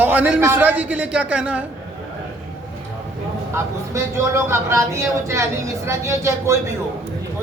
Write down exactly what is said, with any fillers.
तो अनिल मिश्रा जी के लिए क्या कहना है? अब उसमें जो लोग अपराधी हैं वो चाहे अनिल मिश्रा जी हो चाहे कोई भी हो,